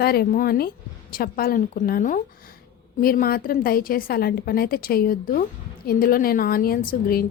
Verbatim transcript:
చేస్తారేమో అని చెప్పాలనుకున్నాను. మీరు మాత్రం దయచేసి అలాంటి పని అయితే చేయొద్దు. ఇందులో నేను ఆనియన్స్, గ్రీన్